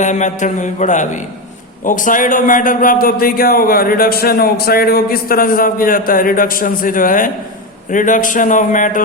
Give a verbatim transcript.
Method में भी पढ़ा अभी। ऑक्साइड ऑफ मेटल प्राप्त होते ही क्या होगा, रिडक्शन। ऑक्साइड को किस तरह से साफ किया जाता है, रिडक्शन से जो है, रिडक्शन ऑफ मेटल